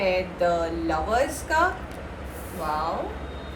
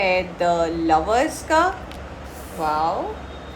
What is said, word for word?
the lovers का, wow